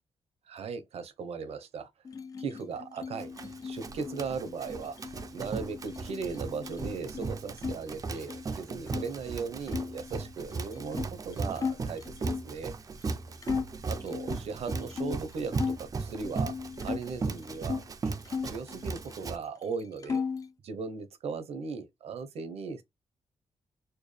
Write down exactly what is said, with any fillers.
はい、かしこまりました。皮膚が赤い、出血がある場合は、なるべくきれいな場所で過ごさせてあげて、傷に触れないように優しく見守ることが大切ですね。あと、市販の消毒薬とか薬は、ハリネズミには強すぎることが多いので、自分で使わずに安静に